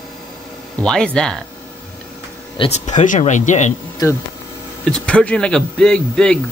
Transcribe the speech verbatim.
Why is that? It's purging right there, and the it's purging like a big, big